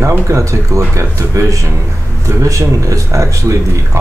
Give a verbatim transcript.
Now we're going to take a look at division. Division is actually the